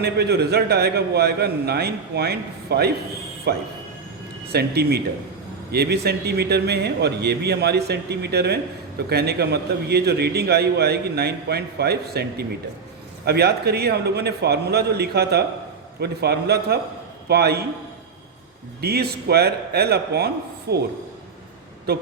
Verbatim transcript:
पे जो रिज़ल्ट आएगा वो आएगा nine point five five centimetre. ये भी सेंटीमीटर में है और ये भी हमारी सेंटीमीटर में, तो कहने का मतलब ये जो रीडिंग आई वो आएगी नाइन पॉइंट फाइव सेंटीमीटर। अब याद करिए हम लोगों ने फार्मूला जो लिखा था वो फार्मूला था पाई D square L upon four.